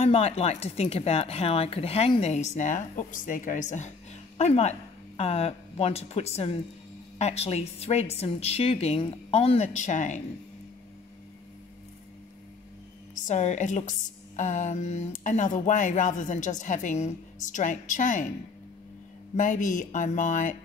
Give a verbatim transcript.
I might like to think about how I could hang these now. Oops, there goes a... I might uh, want to put some, actually thread some tubing on the chain. So it looks um, another way rather than just having straight chain. Maybe I might